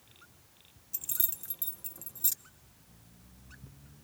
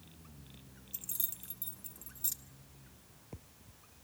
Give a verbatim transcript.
(no speech)